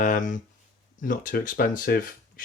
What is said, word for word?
um, not too expensive.